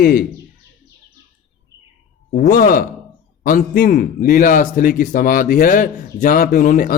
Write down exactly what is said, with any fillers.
वह अंतिम लीला स्थली की समाधि है जहां पे उन्होंने